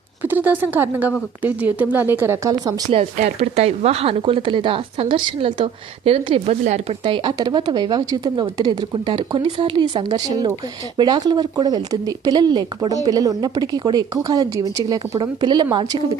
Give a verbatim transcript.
పితృదోషం కారణంగా ఒక వ్యక్తి జీవితంలో అనేక రకాల సమస్యలు ఏర్పడతాయి. వివాహ అనుకూలత లేదా సంఘర్షణలతో నిరంతర ఇబ్బందులు ఏర్పడతాయి. ఆ తర్వాత వైవాహిక జీవితంలో ఒత్తిడి ఎదుర్కొంటారు. కొన్నిసార్లు ఈ సంఘర్షణలో విడాకుల వరకు కూడా వెళ్తుంది. పిల్లలు లేకపోవడం, పిల్లలు ఉన్నప్పటికీ కూడా ఎక్కువ కాలం జీవించలేకపోవడం, పిల్లల మానసిక